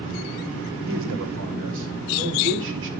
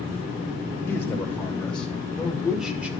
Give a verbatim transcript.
He's never found us. No relationship.